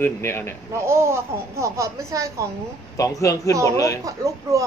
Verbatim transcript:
ขึ้นเนี่ยอันเนี้ยโอ้ของของไม่ใช่ของสองเครื่องขึ้นหมดเลยลูกดวง